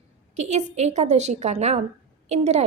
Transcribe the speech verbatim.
कि इस एकादशी का नाम इंदिरा